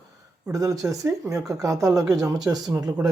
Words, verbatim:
విడుదల చేసి మీ యొక్క ఖాతాల్లోకి జమ చేస్తున్నట్లు కూడా